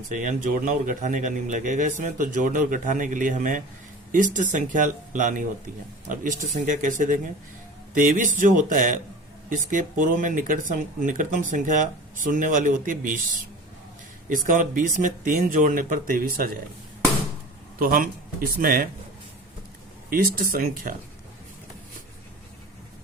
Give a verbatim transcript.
से, यानी जोड़ना और घटाने का नियम लगेगा इसमें। तो जोड़ने और घटाने के लिए हमें इष्ट संख्या लानी होती है। अब इष्ट संख्या कैसे देंगे? तेईस जो होता है इसके पूर्व में निकटतम निकटतम संख्या शून्य वाली होती है बीस। इसका मतलब बीस में तीन जोड़ने पर तेईस आ जाएगी। तो हम इसमें इष्ट संख्या